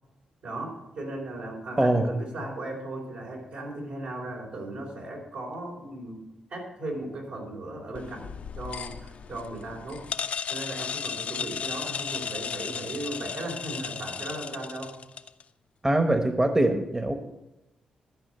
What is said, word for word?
Đó, cho nên là là, à, bạn chỉ cần Ồ. cái slide của em thôi thì là em cái anti handout ra là tự nó sẽ có, ừm, add thêm một cái phần nữa ở bên cạnh cho cho người ta thôi. Cho nên là em không cần phải chuẩn bị cái đó, không cần phải phải phải vẽ ra hay là tạo cái đó lên tranh đâu. À, vậy thì quá tiện, nhẽo.